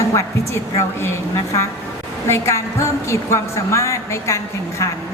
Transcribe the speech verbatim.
จังหวัดพิจิตรเราเองนะคะในการเพิ่มขีดความสามารถในการแข่งขัน